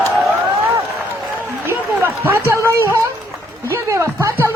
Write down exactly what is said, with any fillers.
ये व्यवस्था चल रही है, ये व्यवस्था चल